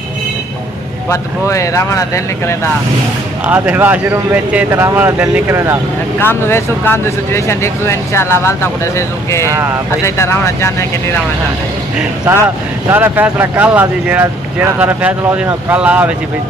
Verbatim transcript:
बत बोए रावण दिल निकलेंदा आधे वाशरूम बेचे तो रावण दिल निकलेंदा काम वैसु काम दी सिचुएशन देखसु इंशाल्लाह वालता को दसेसु के असली त रावण जाने के नहीं रावण जाने सारा सारा फैसला कल आ जी जेड़ा जेड़ा सारा फैसला हो जी ना कल आवे जी भाई